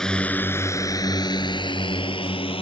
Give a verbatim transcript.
(no speech)